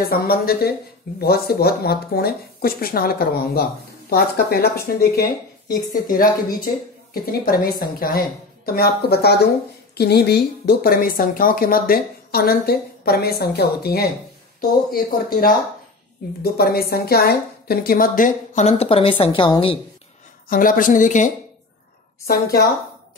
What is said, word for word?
संबंधित है, बहुत से बहुत महत्वपूर्ण है, कुछ प्रश्न हल करवाऊंगा। तो आज का पहला प्रश्न देखें, एक से तेरह के बीच कितनी परमेय संख्या है? तो मैं आपको बता दूं कि नहीं भी दो परमेय संख्याओं के मध्य अनंत परमेय संख्या होती है। तो एक और तेरह दो परमेय संख्या है, तो इनके मध्य अनंत परमेय संख्या होंगी। अगला प्रश्न देखें, संख्या